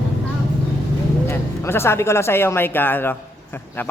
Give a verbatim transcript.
Yan. Masasabi ko lang sa iyo, Mike, ano,